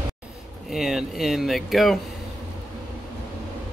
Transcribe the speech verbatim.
And in they go.